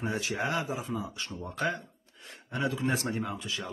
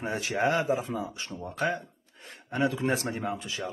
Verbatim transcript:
هادشي عاد عرفنا شنو واقع. انا دوك الناس ما اللي معاهم حتى شي